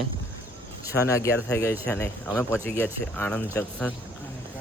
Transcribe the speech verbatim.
છ ને અગિયાર થઈ ગઈ છે અને અમે પહોંચી ગયા છીએ આણંદ જંકશન.